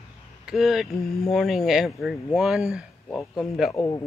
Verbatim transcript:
Good morning, everyone. Welcome to Old